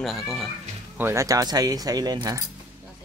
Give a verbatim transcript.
Rồi hả cô hả? Hồi đã cho xây xây lên hả?